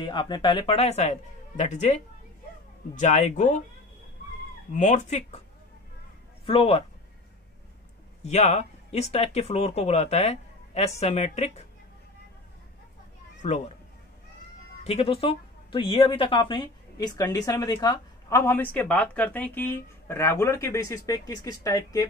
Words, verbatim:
आपने पहले पढ़ा है शायद, that is a zygomorphic flower, या इस टाइप के फ्लोवर को बुलाता है एसिमेट्रिक फ्लोवर। ठीक है दोस्तों, तो ये अभी तक आपने इस कंडीशन में देखा। अब हम इसके बात करते हैं कि रेगुलर के बेसिस पे किस किस टाइप के